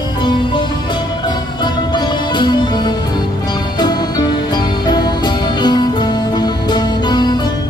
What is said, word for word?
(no speech)